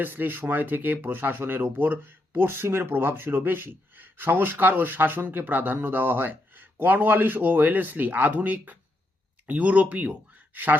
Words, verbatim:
লেসলির সময় থেকে প্রশাসনের ওপর পশ্চিমের প্রভাব ছিল বেশি। সংস্কার ও শাসনকে প্রাধান্য দেওয়া হয়। কর্নওয়ালিস ও ওয়েলেসলি আধুনিক ইউরোপীয় শাসন